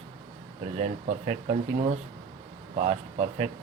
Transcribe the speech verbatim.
present perfect continuous, past perfect